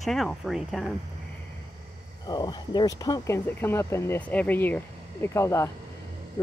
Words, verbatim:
channel for any time. Oh, there's pumpkins that come up in this every year because I